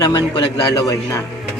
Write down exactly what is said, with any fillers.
naman ko naglalaway na.